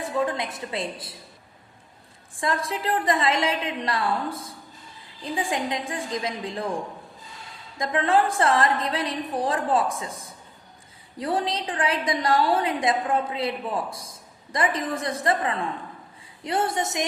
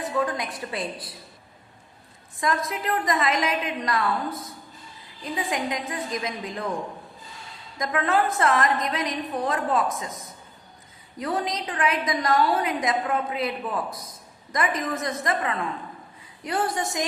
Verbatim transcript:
Let's go to next page. Substitute the highlighted nouns in the sentences given below. The pronouns are given in four boxes. You need to write the noun in the appropriate box that uses the pronoun. Use the same